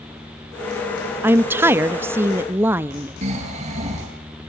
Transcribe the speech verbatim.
I am tired of seeing it lying there.